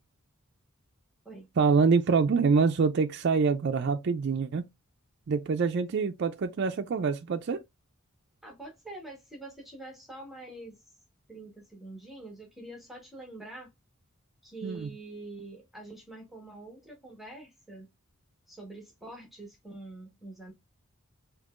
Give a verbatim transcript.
Oi. Falando em problemas, vou ter que sair agora rapidinho. Depois a gente pode continuar essa conversa, pode ser? Ah, pode ser, mas se você tiver só mais trinta segundinhos, eu queria só te lembrar Hum, que a gente marcou uma outra conversa sobre esportes com uns